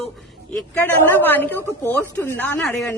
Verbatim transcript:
ఎక్కడన్నా వానికి ఒక పోస్ట్ ఉందా అని అడగండి.